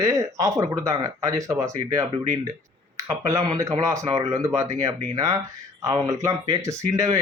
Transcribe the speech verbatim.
Offer கொடுத்தாங்க ராஜ்யசபாஸ்கிட்டே அப்படி இப்படின்ட்டு. அப்போல்லாம் வந்து கமலஹாசன் அவர்கள் வந்து பார்த்தீங்க அப்படின்னா அவங்களுக்குலாம் பேச்சு சீண்டவே